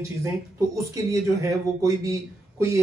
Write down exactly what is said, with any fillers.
चीजें, तो उसके लिए जो है वो कोई भी कोई